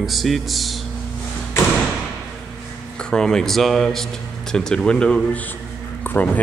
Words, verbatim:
Seats, chrome exhaust, tinted windows, chrome